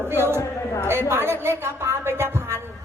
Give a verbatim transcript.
เดี๋ยวเอ็นปลาเล็กๆกับปลาไปจะพัน